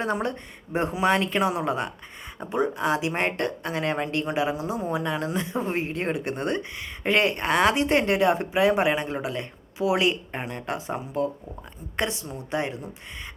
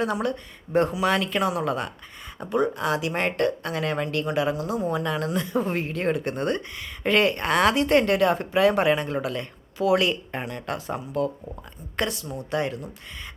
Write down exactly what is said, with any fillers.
നമ്മൾ ബഹുമാനിക്കണമെന്നുള്ളതാണ്. അപ്പോൾ ആദ്യമായിട്ട് അങ്ങനെ വണ്ടിയും കൊണ്ട് ഇറങ്ങുന്നു, മോനാണെന്ന് വീഡിയോ എടുക്കുന്നത്. പക്ഷേ ആദ്യത്തെ എൻ്റെ ഒരു അഭിപ്രായം പറയുകയാണെങ്കിലുണ്ടല്ലേ, പൊളി ആണ് കേട്ടോ സംഭവം. ഭയങ്കര സ്മൂത്തായിരുന്നു.